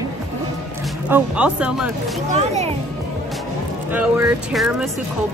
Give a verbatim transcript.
Oh, also look. You got it. Our tiramisu cold